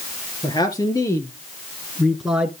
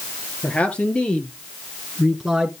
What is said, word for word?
Perhaps indeed, replied